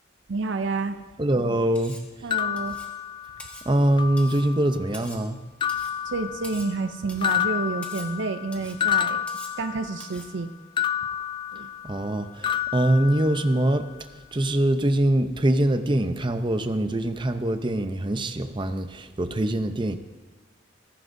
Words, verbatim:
你好呀 Hello，，Hello，嗯，最近过得怎么样啊？最近还行吧，就有点累，因为在刚开始实习。哦，嗯，你有什么就是最近推荐的电影看，或者说你最近看过的电影你很喜欢，有推荐的电影？